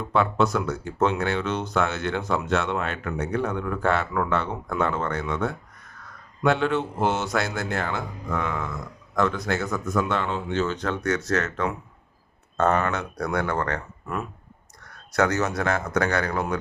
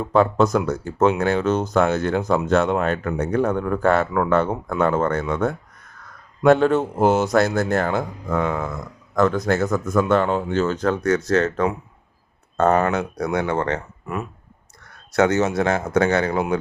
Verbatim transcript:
Purpose ഉണ്ട്. ഇപ്പോൾ ഇങ്ങനെ ഒരു സാഹചര്യം സംജാതമായിട്ടുണ്ടെങ്കിൽ അതിനൊരു കാരണം ഉണ്ടാകും എന്നാണ് പറയുന്നത്. നല്ലൊരു സൈൻ തന്നെയാണ്. അവർ സ്നേഹ സത്യസന്ധമാണോ എന്ന് ചോദിച്ചാൽ തീർച്ചയായിട്ടും ആണ് എന്ന് തന്നെ പറയാം. ചതി വഞ്ചന അത്തരം കാര്യങ്ങളൊന്നും